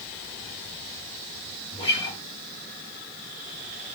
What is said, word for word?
(no speech)